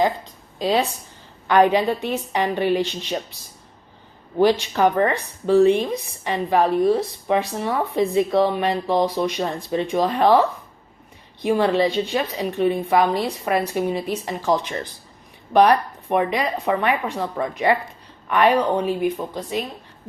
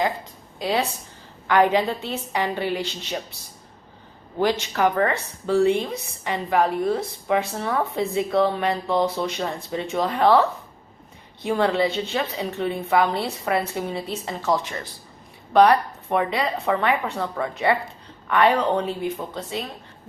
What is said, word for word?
Fifth is identities and relationships, which covers beliefs and values, personal, physical, mental, social, and spiritual health, human relationships, including families, friends, communities, and cultures. But for the for my personal project, I will only be focusing